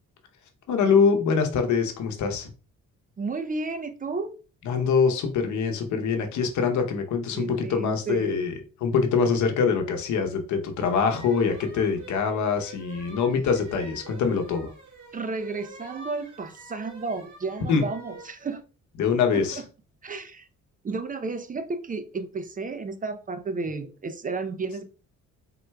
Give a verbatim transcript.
Hola Lu, buenas tardes, ¿cómo estás? Muy bien, ¿y tú? Ando súper bien, súper bien. Aquí esperando a que me cuentes un poquito más Excelente. de, un poquito más acerca de lo que hacías, de, de tu trabajo y a qué te dedicabas y no omitas detalles, cuéntamelo todo. Regresando al pasado, ya nos Mm, vamos. de una vez. De una vez, fíjate que empecé en esta parte de, es- eran bienes